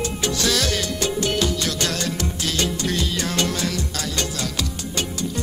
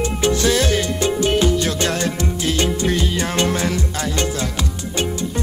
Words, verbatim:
Say, you gotta keep free, man, I thought.